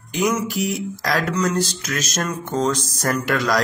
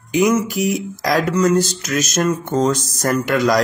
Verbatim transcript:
इनकी एडमिनिस्ट्रेशन को सेंट्रलाइज